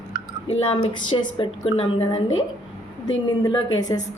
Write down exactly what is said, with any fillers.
ఇలా మిక్స్ చేసి పెట్టుకున్నాం కదండి, దీన్ని ఇందులోకి వేసేసుకో